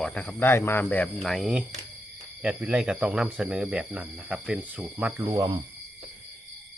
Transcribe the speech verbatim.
นะครับได้มาแบบไหนแอดวิไลก็ต้องนำเสนอแบบนั้นนะครับเป็นสูตรมัดรวม